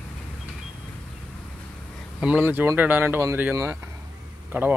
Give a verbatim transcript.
നമ്മളിന്ന് ചൂണ്ടയിടാനായിട്ട് വന്നിരിക്കുന്ന കടവാണ്.